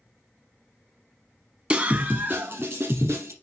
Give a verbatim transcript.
(no speech)